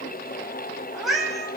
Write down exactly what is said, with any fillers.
(no speech)